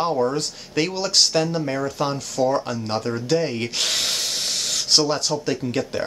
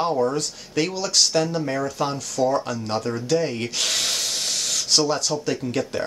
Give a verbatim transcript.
hours, they will extend the marathon for another day. So let's hope they can get there.